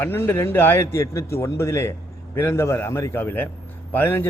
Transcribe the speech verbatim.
பன்னெண்டு ரெண்டு ஆயிரத்தி எட்நூற்றி ஒன்பதிலே பிறந்தவர் அமெரிக்காவில். பதினஞ்சு